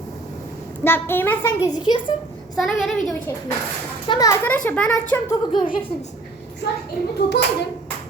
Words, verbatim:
Ya eğmezsen gözüküyorsun. Sana göre video çekiyorum. Tabii arkadaşlar ben açacağım topu göreceksiniz. Şu an elime topu aldım.